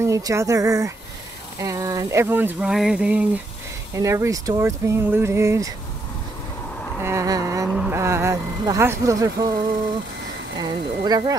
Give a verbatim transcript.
each other, and everyone's rioting, and every store's being looted, and uh, the hospitals are full, and whatever else.